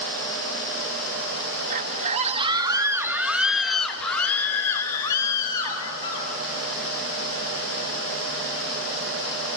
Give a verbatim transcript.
(no speech)